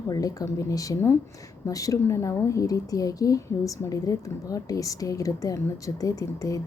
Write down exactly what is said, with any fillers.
ಒಳ್ಳೆ ಕಾಂಬಿನೇಷನ್ನು. ಮಶ್ರೂಮ್ನ ನಾವು ಈ ರೀತಿಯಾಗಿ ಯೂಸ್ ಮಾಡಿದರೆ ತುಂಬ ಟೇಸ್ಟಿಯಾಗಿರುತ್ತೆ. ಅನ್ನದ ಜೊತೆ ತಿಂತ